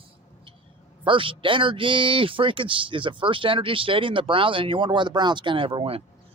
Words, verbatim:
First Energy freaking, is it First Energy Stadium, the Browns? And you wonder why the Browns can't ever win.